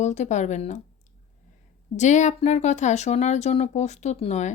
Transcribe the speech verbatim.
বলতে পারবেন না। যে আপনার কথা শোনার জন্য প্রস্তুত নয়